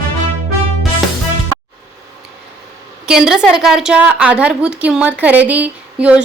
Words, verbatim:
केंद्र सरकारच्या आधारभूत किंमत खरेदी योजना